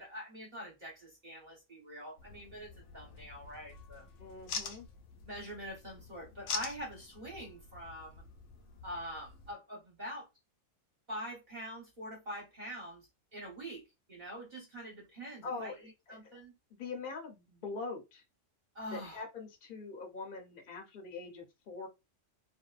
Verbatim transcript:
I mean, it's not a DEXA scan, let's be real. I mean, but it's a thumbnail, right? So, mm-hmm. measurement of some sort. But I have a swing from um, of, of about five pounds, four to five pounds in a week. You know, it just kind of depends. Oh, if I eat something. The amount of bloat oh. that happens to a woman after the age of four,